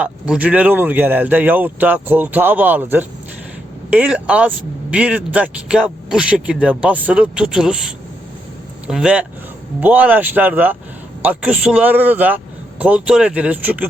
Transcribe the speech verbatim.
bujileri olur genelde yahut da koltuğa bağlıdır. El az bir dakika bu şekilde basılı tuturuz ve bu araçlarda akü sularını da kontrol ederiz. Çünkü